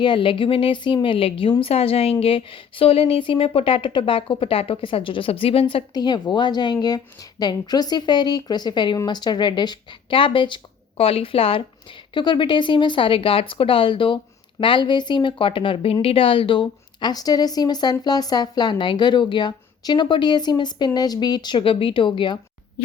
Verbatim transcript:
या लेग्यूमिनेसी में लेग्यूम्स आ जाएंगे, सोलेनेसी में पोटैटो टोबैको, पोटैटो के साथ जो जो सब्ज़ी बन सकती है वो आ जाएंगे। देन क्रूसीफेरी, क्रूसीफेरी में मस्टर्ड रेडिश, कैबेज, कॉलीफ्लावर। क्यूकुरबिटेसी में सारे गार्ड्स को डाल दो। मालवेसी में कॉटन और भिंडी डाल दो। एस्टेरेसी में सनफ्लावर, सैफला, नाइगर हो गया। चिनोपोडिएसी में स्पिनच, बीट, शुगर बीट हो गया।